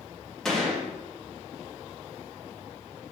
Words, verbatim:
(no speech)